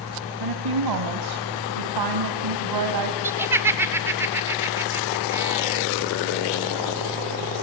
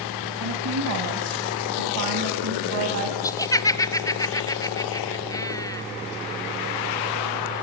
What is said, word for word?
In a few moments, the farm will be royalized again.